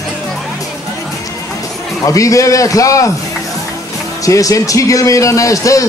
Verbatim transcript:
Og vi er ved at være klar til at sende ti kilometer afsted.